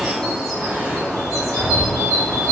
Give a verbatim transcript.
(no speech)